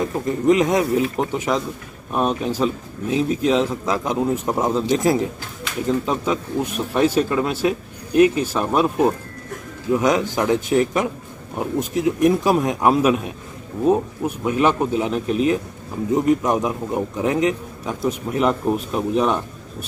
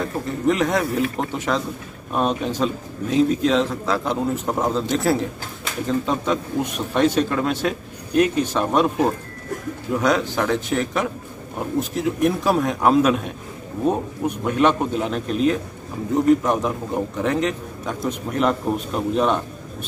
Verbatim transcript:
तो विल है, विल को तो शायद कैंसिल नहीं भी किया जा सकता, कानूनी उसका प्रावधान देखेंगे, लेकिन तब तक उस सत्ताईस एकड़ में से एक हिस्सा वन फोर्थ जो है साढ़े छः एकड़ और उसकी जो इनकम है, आमदन है, वो उस महिला को दिलाने के लिए हम जो भी प्रावधान होगा वो करेंगे, ताकि उस महिला को उसका गुजारा